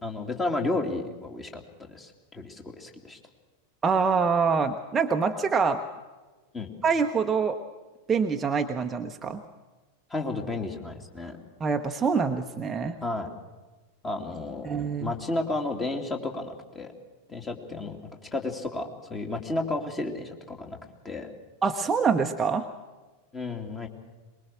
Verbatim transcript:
あの、ベトナムは料理は美味しかったです。料理すごい好きでした。ああ、なんか街がうん。タイほど便利じゃないって感じなんですか？タイほど便利じゃないですね。あ、やっぱそうなんですね。はい。あの、えー、街中の電車とかなくて、電車ってあの、なんか地下鉄とか、そういう街中を走る電車とかがなくて、あ、そうなんですか？うん、ない。